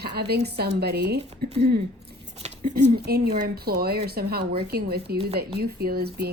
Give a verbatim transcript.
having somebody in your employ or somehow working with you that you feel is being